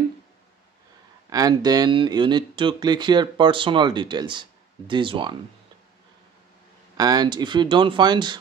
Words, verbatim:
and then you need to click here personal details, this one, and if you don't find